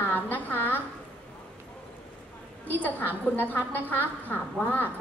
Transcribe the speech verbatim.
ถามนะคะที่จะถามคุณณทัศน์นะคะถามว่า